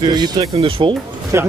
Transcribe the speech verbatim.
U, je trekt hem dus vol. Ja.